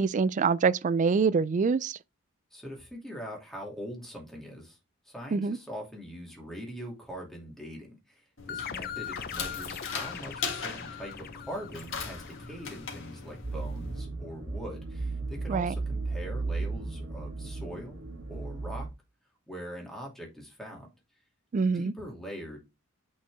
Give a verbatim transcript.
these ancient objects were made or used? So, to figure out how old something is, Hmm. scientists often use radiocarbon dating. This method measures how much a certain type of carbon has decayed in things like bones or wood. They can also Right. compare layers of soil or rock where an object is found. Hmm. Deeper layer